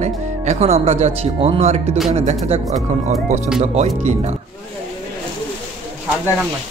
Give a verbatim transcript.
এখন আমরা যাচ্ছি অন্য আরেকটি দোকানে, দেখা যাক এখন ওর পছন্দ হয় কি না।